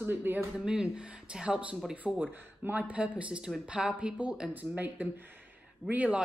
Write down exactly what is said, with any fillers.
absolutely over the moon to help somebody forward. My purpose is to empower people and to make them realise